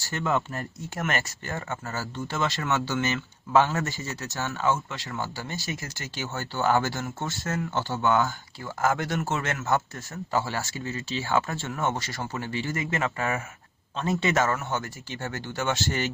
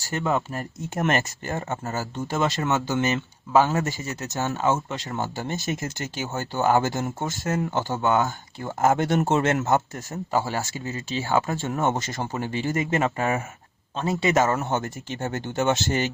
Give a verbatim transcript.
যাচ্ছে বা আপনার ইকামা এক্সপায়ার, আপনারা দূতাবাসের মাধ্যমে বাংলাদেশে যেতে চান আউটপাসের মাধ্যমে, সেই ক্ষেত্রে কেউ হয়তো আবেদন করছেন অথবা কেউ আবেদন করবেন ভাবতেছেন, তাহলে আজকের ভিডিওটি আপনার জন্য। অবশ্যই সম্পূর্ণ ভিডিও দেখবেন, আপনার অনেকটাই ধারণা হবে যে কিভাবে দূতাবাসে